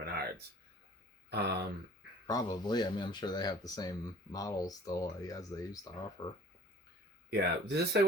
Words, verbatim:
Menards. Um, Probably. I mean, I'm sure they have the same models still as they used to offer. Yeah. Does this say